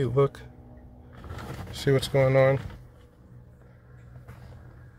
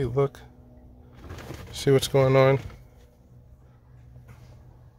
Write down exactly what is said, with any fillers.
Look, see what's going on.